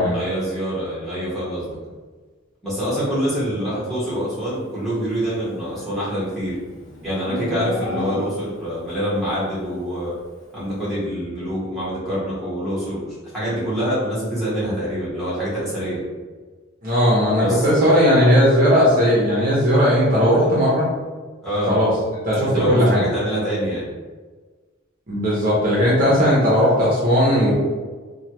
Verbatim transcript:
جايه زياره، جايه فاهم قصدك. بس انا اصلا كل الناس اللي راحت الاقصر واسوان كلهم بيقولوا لي دايما ان اسوان احلى بكتير. يعني انا كيك عارف اللي هو الاقصر مليانه معابد، وعندك وادي الملوك ومعبد الكرنك والاقصر، الحاجات دي كلها الناس بتزهق منها تقريبا، اللي هو الحاجات الاثريه. اه انا كنت بس لسه هقول يعني هي الزياره اساسيه، يعني هي الزياره انت لو رحت مره اه خلاص انت مش شفت هتبقى كل عاوز حاجه حاجه. تعملها تاني يعني. بالظبط، لكن انت مثلا انت لو رحت اسوان